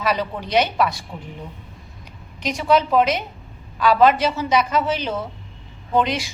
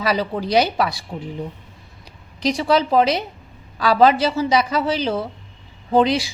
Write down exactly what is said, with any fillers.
ভালো করিয়াই পাশ করিল। কিছুকাল পরে আবার যখন দেখা হইল, হরিশ